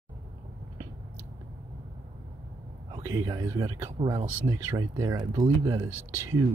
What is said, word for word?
Okay guys, we got a couple rattlesnakes right there. I believe that is two.